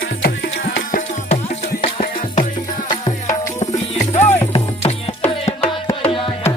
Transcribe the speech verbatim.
(no speech)